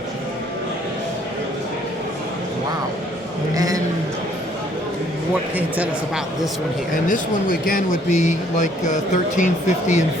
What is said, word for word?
Wow. Mm-hmm. And what can you tell us about this one here? And this one, again, would be like uh, thirteen fifty in